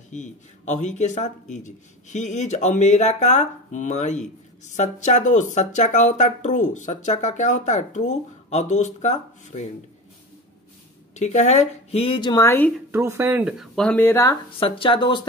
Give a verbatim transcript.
ही, और ही के साथ इज। ही इज और मेरा का माई। सच्चा दोस्त, सच्चा का होता है ट्रू, सच्चा का क्या होता है ट्रू, और दोस्त का फ्रेंड। ठीक है, he is my true friend, वह मेरा सच्चा दोस्त